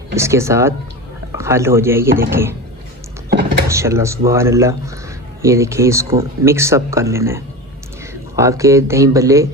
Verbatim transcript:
इसके साथ हल हो जाएगी। देखिए माशाल्लाह सुभान अल्लाह। ये देखिए इसको मिक्स अप कर लेना है। आपके दही भल्ले